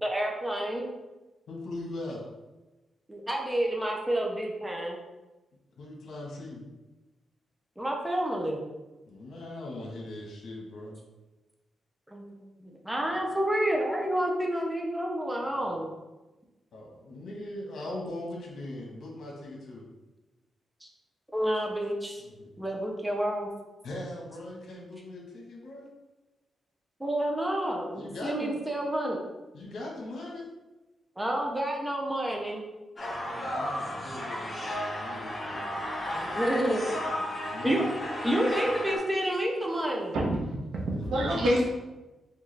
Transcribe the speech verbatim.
The airplane. Who flew you out? I did it myself this time. Who you flying to see? My family. Man, I don't want to hear that shit, bro. I'm for real. I ain't gonna see no nigga. I'm going home. Uh, nigga, I'm going with you then. Book my ticket too. Nah, bitch. Better book your own. Damn, bro. You can't book me a ticket, bro? Well, no. You Send me the seven hundred. You got the money? I don't got no money. you, you need to be sending me some money. Fuck me.